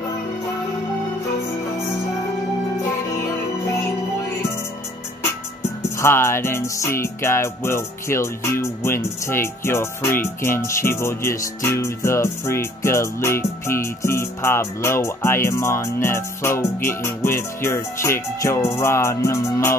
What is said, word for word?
Hide and seek, I will kill you and take your freak, and she will just do the freak a leak. P T Pablo, I am on that flow, getting with your chick Geronimo.